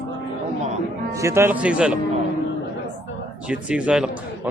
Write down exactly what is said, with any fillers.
жеті айлық сегіз айлық жеті сегіз айлық